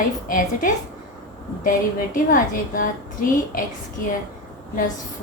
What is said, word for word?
five as it is, derivative आ जाएगा three x square plus